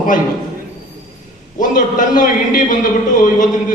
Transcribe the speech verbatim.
ಒಂದು ಟನ್ ಹಿಂಡಿ ಬಂದುಬಿಟ್ಟು ಇವತ್ತಿನ